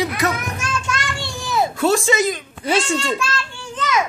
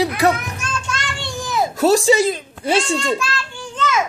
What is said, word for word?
Come. Who said you listen to?